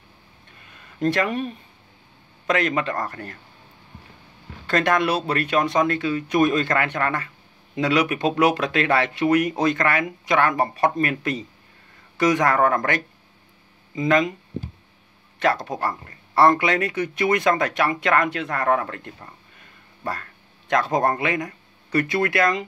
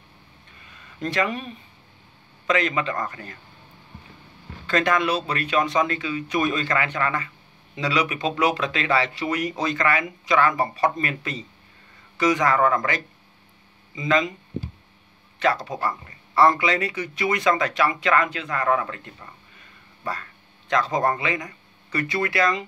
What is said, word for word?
chẳng bây giờ mất được ở này khơi than lô Boris Johnson đi cứ chui Ukraine cho ra nè nên lô bị phốp lôประเทศ đại chui Ukraine cho ra bằng phốt miền Phi cứ ra rồi làm rách nâng chạmกับพวกอังกฤษอังกฤษนี่คือช่วยสั่งแต่จังจานเชื่อสหรัฐอเมริกาบ้าจากพวกอังกฤษนะคือช่วยจัง